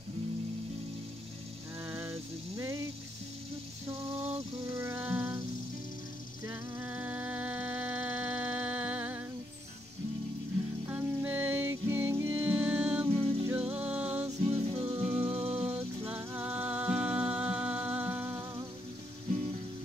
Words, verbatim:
as it makes the tall grass dance. I'm making images with the clouds.